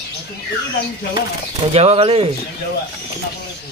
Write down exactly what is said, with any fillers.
Yang Jawa, Mas. Yang Jawa kali. Yang Jawa, lima puluh ribu.